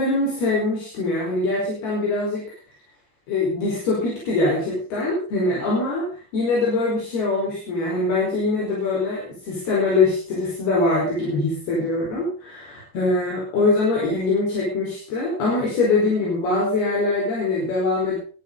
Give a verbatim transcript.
bölümü sevmiştim ya. Hani gerçekten birazcık e, distopikti gerçekten. Hani ama yine de böyle bir şey olmuştum yani. Bence yine de böyle sistem eleştirisi de vardı gibi hissediyorum. Ee, o yüzden o ilgimi çekmişti. Ama işte dediğim gibi bazı yerlerde hani devam et